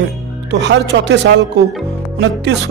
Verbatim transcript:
तो हर चौथे साल को उनतीस